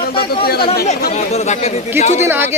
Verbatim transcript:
কিছুদিন আগে